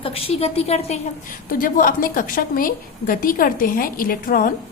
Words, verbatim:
कक्षीय गति करते हैं। तो जब वो अपने कक्षक में गति करते हैं इलेक्ट्रॉन